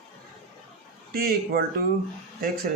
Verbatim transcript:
t equal to x